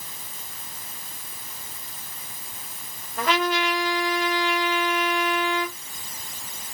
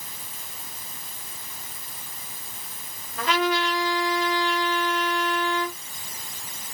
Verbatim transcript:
(no speech)